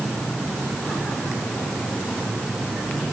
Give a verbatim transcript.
(no speech)